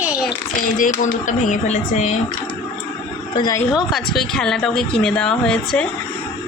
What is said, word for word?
এই যে বন্দুকটা ভেঙে ফেলেছে। তো যাই হোক, আজকে ওই খেলনাটা ওকে কিনে দেওয়া হয়েছে।